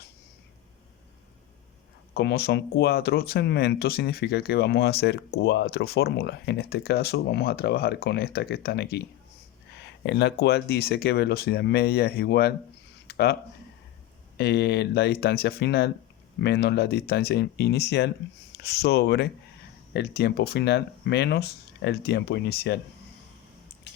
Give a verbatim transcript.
Como son cuatro segmentos, significa que vamos a hacer cuatro fórmulas. En este caso vamos a trabajar con esta que están aquí, en la cual dice que velocidad media es igual a eh, la distancia final menos la distancia in inicial sobre el tiempo final menos el tiempo inicial.